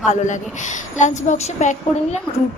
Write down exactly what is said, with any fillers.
ভালো লাগে। লাঞ্চ বক্সে প্যাক করে নিলাম রুটি